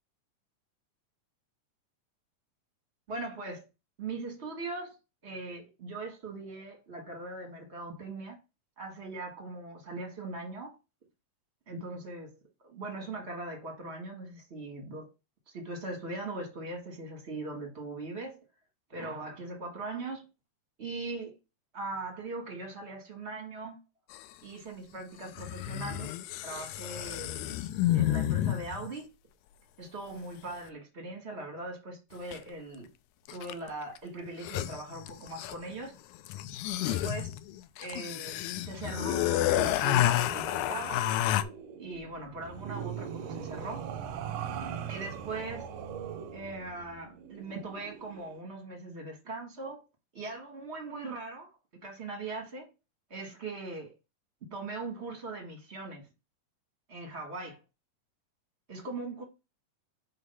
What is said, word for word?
Bueno, pues mis estudios, eh, yo estudié la carrera de mercadotecnia hace ya como, salí hace un año, entonces, bueno, es una carrera de cuatro años, no sé si, do- si tú estás estudiando o estudiaste, si es así donde tú vives, pero aquí es de cuatro años. Y ah, te digo que yo salí hace un año, hice mis prácticas profesionales, trabajé en la empresa de Audi. Estuvo muy padre la experiencia, la verdad. Después tuve el, tuve la- el privilegio de trabajar un poco más con ellos. Después eh, se cerró la empresa y bueno, por alguna u otra cosa se cerró. Y después eh, me tomé como unos meses de descanso y algo muy, muy raro que casi nadie hace es que tomé un curso de misiones en Hawái. Es como un, cu-